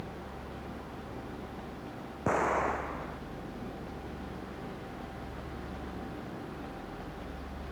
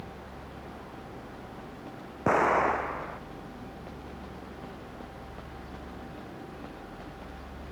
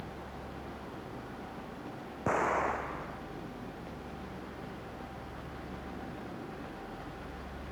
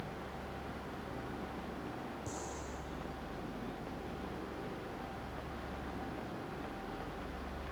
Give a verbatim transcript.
(no speech)